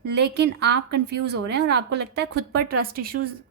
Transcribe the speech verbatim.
लेकिन आप कंफ्यूज हो रहे हैं और आपको लगता है खुद पर ट्रस्ट इश्यूज